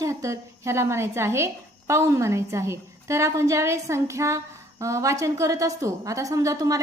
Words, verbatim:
अठ्ठ्याहत्तर ह्याला म्हणायचं आहे पाऊण म्हणायचं आहे. तर आपण ज्यावेळेस संख्या वाचन करत असतो, आता समजा तुम्हाला